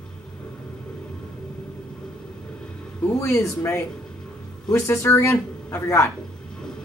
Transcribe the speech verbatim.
Who is May? Who is Sister again? I forgot.